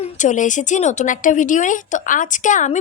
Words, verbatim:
চলে এসেছি নতুন একটা ভিডিও নিয়ে। তো আজকে আমি